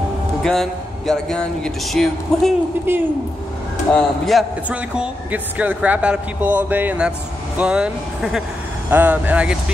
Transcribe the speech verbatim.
A gun, you got a gun, you get to shoot. Woohoo, woohoo. Um, but yeah, it's really cool. You get to scare the crap out of people all day, and that's fun. um, and I get to be